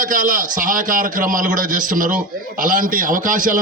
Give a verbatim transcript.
రకాల సహాయ కార్యక్రమాలు కూడా చేస్తున్నారు. అలాంటి అవకాశాలు